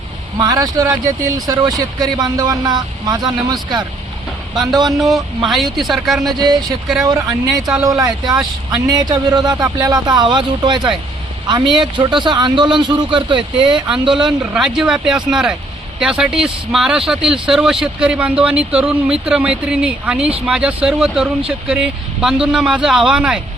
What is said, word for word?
महाराष्ट्र राज्यातील सर्व शेतकरी बांधवांना माझा नमस्कार। बांधवांनो, महायुती सरकारने जे शेतकऱ्यावर अन्याय चालवला आहे त्या अन्यायाच्या विरोधात आपल्याला आता आवाज उठवायचा आहे। आम्ही एक छोटंसं आंदोलन सुरू करतोय, ते आंदोलन राज्यव्यापी असणार आहे। त्यासाठी महाराष्ट्रातील सर्व शेतकरी बांधवांनी, तरुण मित्र मैत्रिणी आणि माझ्या सर्व तरुण शेतकरी बांधवांना माझं आव्हान आहे,